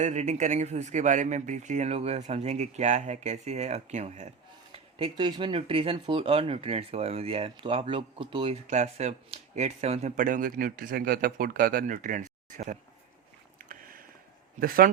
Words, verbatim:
Reading करेंगे, फिर उसके बारे में ब्रीफली हम लोग समझेंगे क्या है, कैसे है और क्यों है। ठीक, तो इसमें न्यूट्रिशन, फूड और न्यूट्रिएंट्स के बारे में दिया है। तो आप लोग को तो इस क्लास से एट्थ सेवन्थ में पढ़े होंगे कि न्यूट्रिशन क्या होता है, फूड क्या होता है, न्यूट्रिएंट्स क्या होता है। द सन